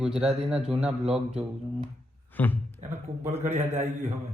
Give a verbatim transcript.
ગુજરાતીના જૂના બ્લોગ જોઉં છું. એને કુંભલગઢ યાદ આવી ગયું હવે.